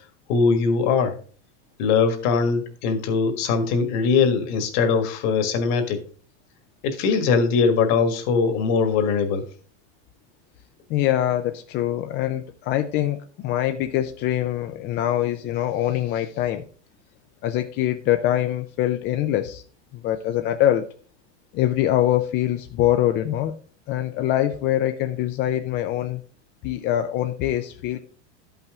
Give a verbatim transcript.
who you are. Love turned into something real instead of uh, cinematic. It feels healthier but also more vulnerable. Yeah, that's true. And I think my biggest dream now is, you know, owning my time. As a kid, the time felt endless, but as an adult, every hour feels borrowed, you know. And a life where I can decide my own, p- uh, own pace feel